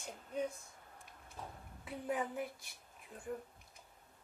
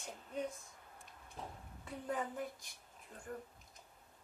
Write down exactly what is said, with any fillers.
bilmem ne istiyorum.